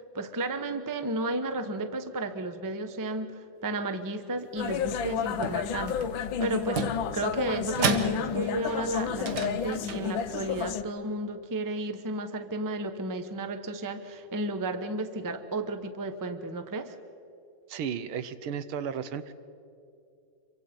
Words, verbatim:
Pues claramente no hay una razón de peso para que los medios sean tan amarillistas y les guste desinformar. Pero pues creo que eso que y en la actualidad todo el mundo quiere irse más al tema de lo que me dice una red social en lugar de investigar otro tipo de fuentes, ¿no crees? Sí, ahí sí tienes toda la razón.